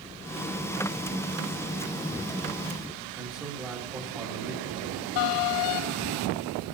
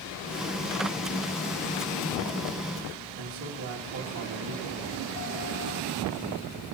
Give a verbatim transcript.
I'm so glad for